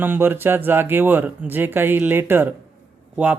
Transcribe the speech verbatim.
नंबरच्या जागेवर जे काही लेटर वाप